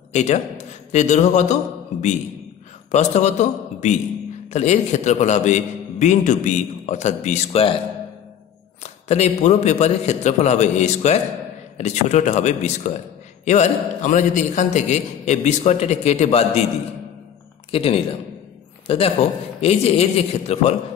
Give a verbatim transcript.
এটা, তাহলে দৈর্ঘ্য কত বি, প্রস্থ কত বি, তাহলে এর ক্ষেত্রফল হবে বি ইন্টু বি অর্থাৎ বি স্কোয়ার। তাহলে এই পুরো পেপারের ক্ষেত্রফল হবে এ স্কোয়ার, আর ছোটোটা হবে বি স্কোয়ার। এবার আমরা যদি এখান থেকে এই বি স্কোয়ারটা কেটে বাদ দিয়ে দিই, কেটে নিলাম, তো দেখো এই যে এর যে ক্ষেত্রফল